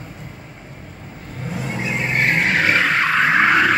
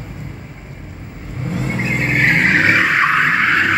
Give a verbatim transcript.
(no speech)